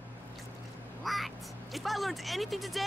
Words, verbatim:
What? If I learned anything today,